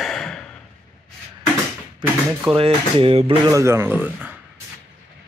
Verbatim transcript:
പിന്നെ കുറേ ടേബിളുകളൊക്കെ ആണുള്ളത്.